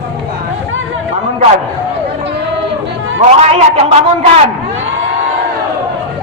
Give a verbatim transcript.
Bangunkan. Mau rakyat yang bangunkan.